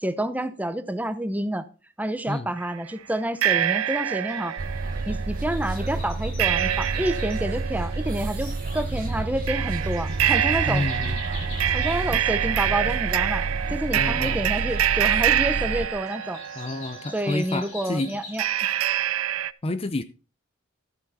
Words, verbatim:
解冻这样子啊，就整个它是硬的，然后你就需要把它拿去蒸在水里面，蒸在水里面哈，你你不要拿，你不要倒太多啊，你倒一点点就可以了，一点点它就这天它就会变很多啊，很像那种，很像那种水晶宝宝这样，你知道吗？就是你放一点下去，就它会越生越多那种。哦，它所以你如果你要你要，它会自己